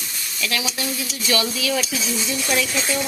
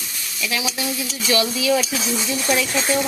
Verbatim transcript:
এটার মধ্যে আমি কিন্তু জল দিয়েও একটু ঝুলঝুল করে খেতেও